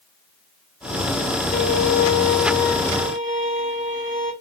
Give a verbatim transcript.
(no speech)